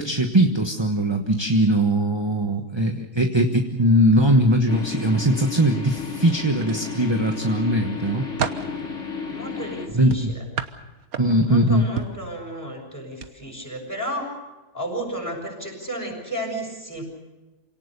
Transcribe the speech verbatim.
percepito stando là vicino e, e, e, e non immagino, sì, è una sensazione difficile da descrivere razionalmente, no? Molto difficile, mm, molto mm, molto molto difficile, però ho avuto una percezione chiarissima